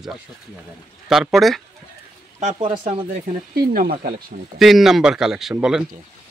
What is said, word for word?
তারপরে তারপর আছে আমাদের এখানে তিন নম্বর কালেকশন। তিন নম্বর কালেকশন বলেন।